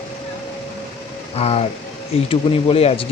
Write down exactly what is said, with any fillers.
আর এইটুকুনি বলে আজকে